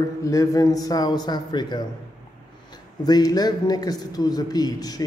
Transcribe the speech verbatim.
live in South Africa. They live next to the beach.